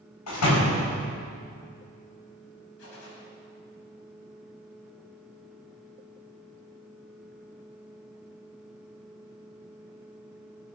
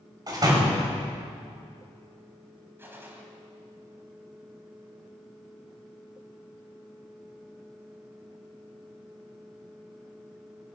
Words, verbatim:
(no speech)